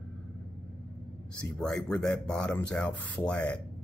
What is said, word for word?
See right where that bottoms out flat?